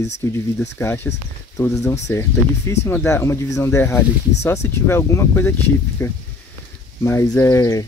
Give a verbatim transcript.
vezes que eu divido as caixas, todas dão certo. É difícil uma, uma divisão dar errado aqui, só se tiver alguma coisa típica. Mas é...